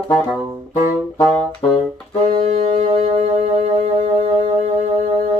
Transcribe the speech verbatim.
(no speech)